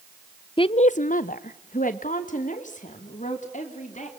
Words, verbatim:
Kidney's mother, who had gone to nurse him, wrote every day.